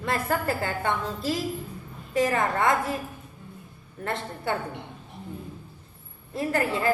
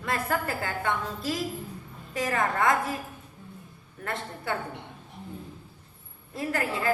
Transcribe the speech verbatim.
मैं सत्य कहता हूं कि तेरा राज्य नष्ट कर दूंगा। इंद्र यह